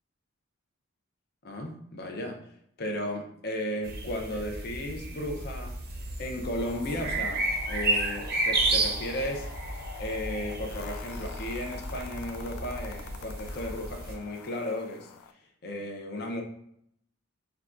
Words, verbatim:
Ah, vaya. Pero eh, cuando decís bruja en Colombia, o sea, eh, te, te refieres, eh, por, por ejemplo, aquí en España, en Europa, eh, el concepto de bruja es como muy claro, que es eh, una mujer.